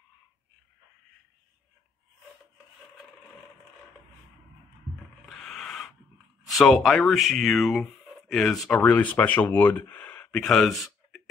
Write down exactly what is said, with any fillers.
So Irish yew is a really special wood because